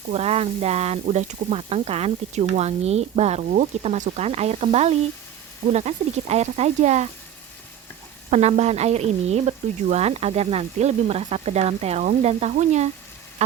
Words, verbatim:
kurang dan udah cukup matang kan, kecium wangi, baru kita masukkan air kembali. Gunakan sedikit air saja. Penambahan air ini bertujuan agar nanti lebih meresap ke dalam terong dan tahunya.